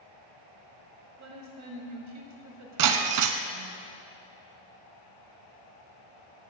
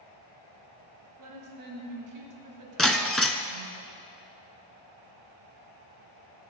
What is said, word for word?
Wat is 'nen utile vertaling van?